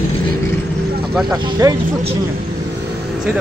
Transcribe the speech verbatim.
Agora tá cheio de frutinha.